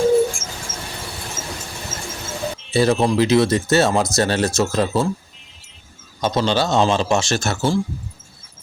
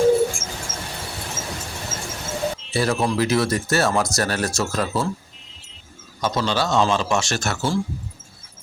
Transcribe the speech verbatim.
এরকম ভিডিও দেখতে আমার চ্যানেলে চোখ রাখুন। আপনারা আমার পাশে থাকুন।